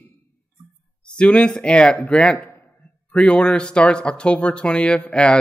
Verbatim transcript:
Students at Grant pre-order starts October twentieth at